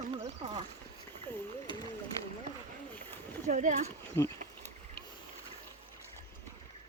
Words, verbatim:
không lỡ kho chờ đây à